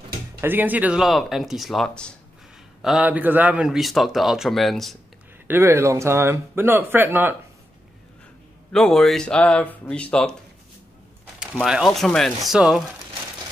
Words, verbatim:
As you can see, there's a lot of empty slots. Uh, because I haven't restocked the Ultramans in a very long time. But no, fret not. No worries, I have restocked my Ultraman. So,